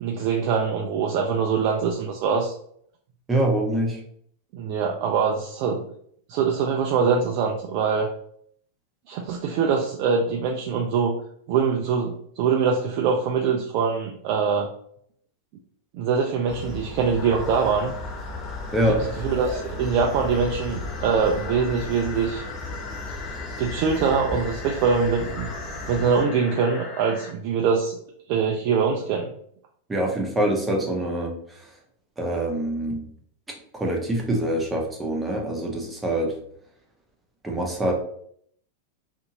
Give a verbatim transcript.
nichts sehen kann und wo es einfach nur so Land ist und das war's. Ja, warum nicht? Ja, aber das ist, das ist auf jeden Fall schon mal sehr interessant, weil ich habe das Gefühl, dass äh, die Menschen und so wurde, mir- so, so wurde mir das Gefühl auch vermittelt von äh, sehr, sehr vielen Menschen, die ich kenne, die auch da waren. Ich habe Ja, das Gefühl, dass in Japan die Menschen äh, wesentlich, wesentlich gechillter und respektvoller mit, miteinander umgehen können, als wie wir das äh, hier bei uns kennen. ja, auf jeden Fall ist halt so eine ähm, Kollektivgesellschaft so, ne? Also das ist halt, du machst halt